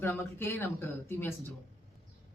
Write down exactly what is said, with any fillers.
நமக்கு நமக்கு தீமையா செஞ்சுருவோம்.